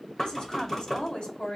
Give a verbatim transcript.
Missus Crump is always pouring